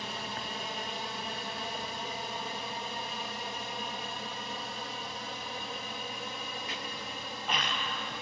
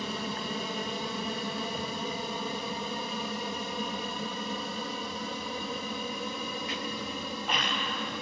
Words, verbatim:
(no speech)